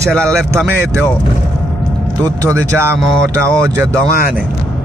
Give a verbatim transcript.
c'è l'allerta meteo, tutto diciamo tra oggi e domani